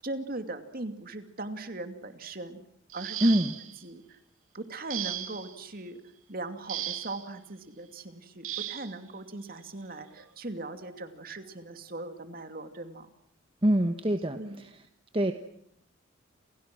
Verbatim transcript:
针对的并不是当事人本身，而是他自嗯。己不太能够去良好地消化自己的情绪，不太能够静下心来去了解整个事情的所有的脉络，对吗？嗯，对的，嗯。对。